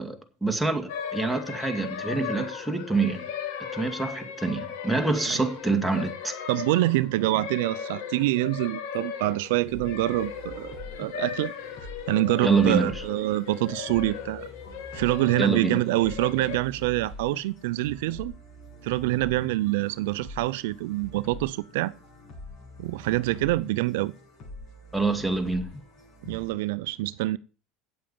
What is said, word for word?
بس انا ب... يعني اكتر حاجه بتبهرني في الاكل السوري التوميه. التوميه بصراحه في حته تانية من اجمل الصوصات اللي اتعملت. طب بقول لك انت جوعتني يا اسطى، تيجي ننزل طب بعد شويه كده نجرب آه، اكله، يعني يلا نجرب بينا يا باشا. آه، بطاطس سوري بتاع. في راجل هنا يلا بي- بينا. جامد قوي، في راجل هنا بيعمل شويه حواوشي، تنزل لي فيصل. في راجل هنا بيعمل آه، سندوتشات حواوشي وبطاطس وبتاع وحاجات زي كده، بجامد قوي. خلاص يلا بينا. يلا بينا يا باشا، مستني.